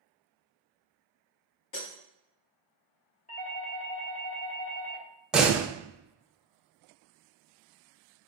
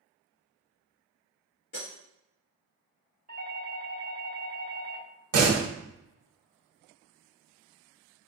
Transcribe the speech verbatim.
(no speech)